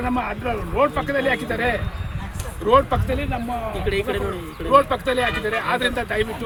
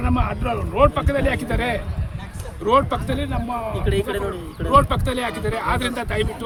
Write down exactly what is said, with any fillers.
ನಮ್ಮ ಅದ್ರ ರೋಡ್ ಪಕ್ಕದಲ್ಲಿ ಹಾಕಿದ್ದಾರೆ ರೋಡ್ ಪಕ್ಕದಲ್ಲಿ ನಮ್ಮ ರೋಡ್ ಪಕ್ಕದಲ್ಲಿ ಹಾಕಿದ್ದಾರೆ ಆದ್ರಿಂದ ದಯವಿಟ್ಟು